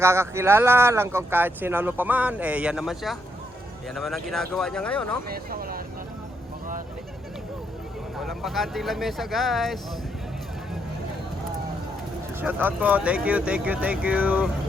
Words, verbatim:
Kakakilala lang kung kahit sinano pa man, eh yan naman siya. Yan naman ang ginagawa niya ngayon, no? Walang bakanting lamesa, guys. Shout out po. Thank you, thank you, thank you.